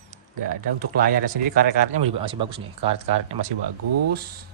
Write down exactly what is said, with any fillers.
Nggak ada. Untuk layarnya sendiri karet-karetnya masih bagus nih, karet-karetnya masih bagus.